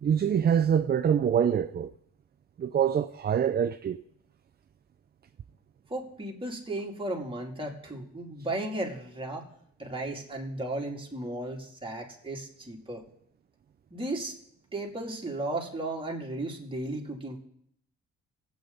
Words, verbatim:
usually has a better mobile network because of higher altitude. For people staying for a month or two, buying a raw rice and dal in small sacks is cheaper. These staples last long and reduce daily cooking.